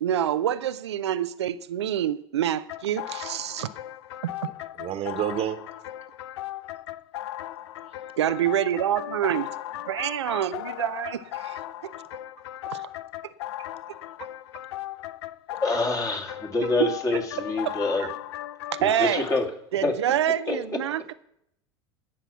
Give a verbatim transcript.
No. What does the United States mean, Matthew? You want me to go again? Got to be ready at all times. Bam! You done. uh, the United States means the... Uh, hey, the judge is not...